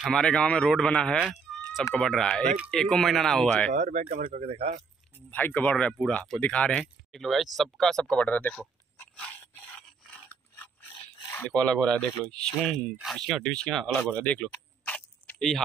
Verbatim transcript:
हमारे गांव में रोड बना है, सब कबड़ रहा है, एक एको महीना ना हुआ है। करके देखा भाई, कबड़ रहा है पूरा, आपको दिखा रहे हैं। देख लो भाई, सबका सब कबड़ रहा है। देखो देखो अलग हो रहा है, देख लो, अलग हो रहा है, देख लो। यही